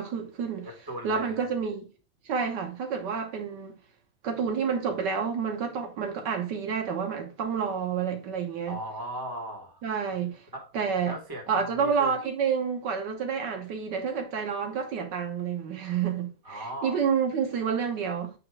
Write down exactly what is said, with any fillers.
คือขึ้นแล้วมันก็จะมีใช่ค่ะถ้าเกิดว่าเป็นการ์ตูนที่มันจบไปแล้วมันก็ต้องมันก็อ่านฟรีได้แต่ว่ามันต้องรออะไรอะไรเงี้ยอ๋อใช่แต่อาจจะต้องรอทีนึงกว่าเราจะได้อ่านฟรีแต่ถ้าเกิดใจร้อนก็เสียตังค์อะไรอย่างเงี้ยนี่เพิ่งเพิ่งซื้อมาเรื่องเดียว